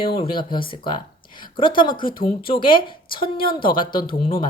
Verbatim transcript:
내용을 우리가 배웠을 거야. 그렇다면 그 동쪽에 천년 더 갔던 동로만